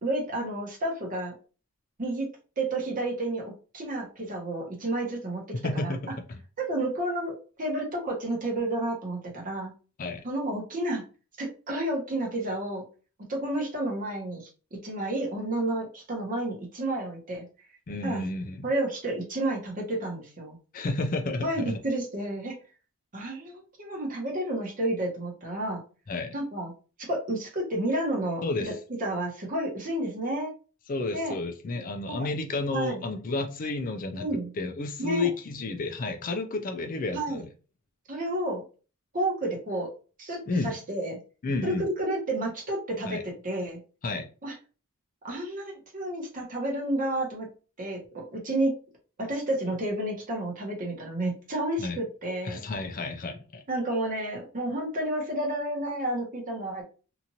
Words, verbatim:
上あの、スタッフが右手と左手におっきなピザをいちまいずつ持ってきたから、あ、なんか向こうのテーブルとこっちのテーブルだなと思ってたら、はい。その大きな、すっごい大きなピザを男の人の前にいちまい、女の人の前にいちまい置いて、うただ、ーん。それを一人いちまい食べてたんですよ。すごいびっくりして、え、あんな大きいもの食べれるの一人でと思ったら、はい。なんか、すごい薄くてミラノのピザ、そうです。ピザはすごい薄いんですね。そうです、そうで、ですね。あの、アメリカはの、あい。の、分厚いのじゃなくうん。て、薄いね、生地で、はい、軽く食べれるやつ、はい。あれ。それをフォークでこう、スッて刺うん。して、うんくるくるうん。くるって巻き取って食べてはい。て、はい。わ、あんな風にした食べるんだと思って、こう、うちに、私たちのテーブルに来たのを食べてみたらめっちゃ美味しくっはい。て、はいはいはいはい。なんかもうね、もう本当に忘れられないあのピザの